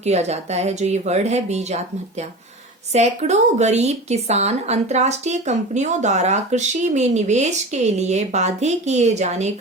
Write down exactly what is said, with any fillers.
किया जाता है, जो ये वर्ड है बीज आत्महत्या। सैकड़ों गरीब किसान अंतर्राष्ट्रीय कंपनियों द्वारा कृषि में निवेश के लिए बाध्य किए जाने